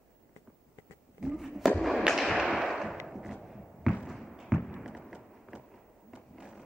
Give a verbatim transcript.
(no speech)